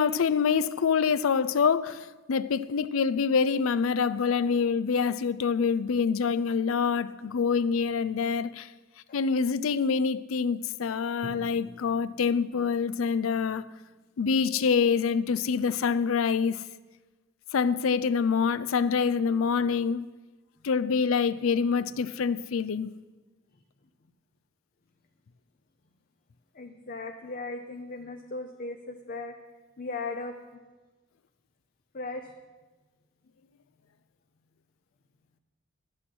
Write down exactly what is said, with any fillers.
Also in my school days also the picnic will be very memorable, and we will be, as you told, we will be enjoying a lot, going here and there and visiting many things, uh, like uh, temples and uh, beaches, and to see the sunrise, sunset in the morning, sunrise in the morning. It will be like very much different feeling. Exactly. I think we miss those days as where we had a fresh